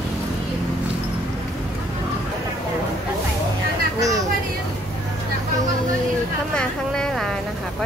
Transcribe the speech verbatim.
นี่ที่เข้ามาข้างหน้าร้านนะคะก็